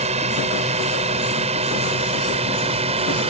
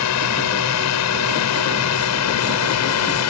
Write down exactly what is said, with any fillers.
(no speech)